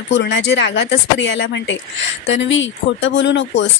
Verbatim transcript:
पूर्णा जी रागातच प्रियाला म्हणते, तन्वी खोटं बोलू नकोस,